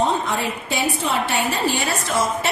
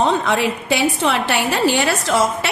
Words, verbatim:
or it tends to attain the nearest octet